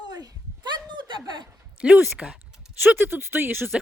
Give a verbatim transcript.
Ой, та ну тебе! Люська, що ти тут стоїш усе